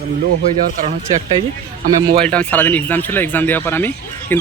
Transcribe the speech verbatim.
লো হয়ে যাওয়ার কারণ হচ্ছে একটাই যে আমার মোবাইলটা আমি সারাদিন এক্সাম ছিল, এক্সাম দেওয়ার পর আমি কিন্তু